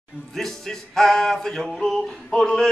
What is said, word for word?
This is half a yodel,